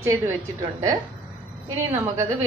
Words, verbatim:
ചെയ്ത് വെച്ചിട്ടുണ്ട്. ഇനി നമുക്കത്